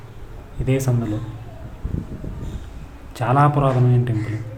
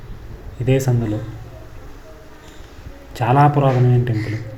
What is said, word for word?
ఇదే సందులో చాలా పురాతనమైన టెంపుల్.